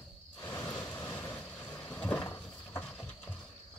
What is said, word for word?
(no speech)